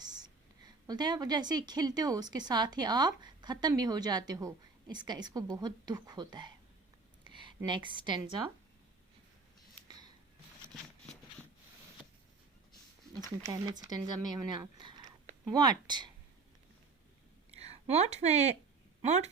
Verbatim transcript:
बोलते हैं आप जैसे ही खिलते हो उसके साथ ही आप ख़त्म भी हो जाते हो, इसका इसको बहुत दुख होता है। नेक्स्ट स्टेंजा, इसमें पहले स्टेंजा में हमने व्हाट व्हाट वे व्हाट